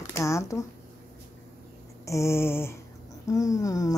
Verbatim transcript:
canto. É uma